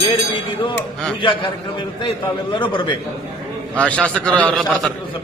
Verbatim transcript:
ಬೇರೆ ಬೀದಿದು ಪೂಜಾ ಕಾರ್ಯಕ್ರಮ ಇರುತ್ತೆ, ತಾವೆಲ್ಲರೂ ಬರಬೇಕು. ಶಾಸಕರು ಅವರೆಲ್ಲ ಬರ್ತಾರೆ.